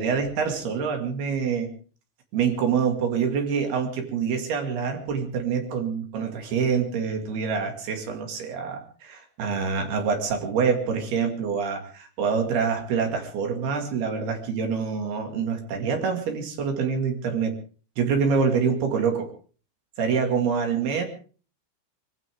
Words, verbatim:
La idea de estar solo a mí me, me incomoda un poco. Yo creo que aunque pudiese hablar por internet con, con otra gente, tuviera acceso, no sé, a, a, a WhatsApp web, por ejemplo, o a, o a otras plataformas, la verdad es que yo no, no estaría tan feliz solo teniendo internet. Yo creo que me volvería un poco loco. Estaría como al mes.